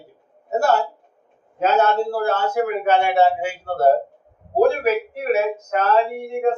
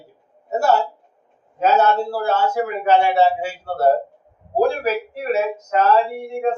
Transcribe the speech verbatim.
എന്നാൽ ഞാൻ അതിൽ നിന്നൊരു ആശയം എടുക്കാനായിട്ട് ആഗ്രഹിക്കുന്നത് ഒരു വ്യക്തിയുടെ ശാരീരിക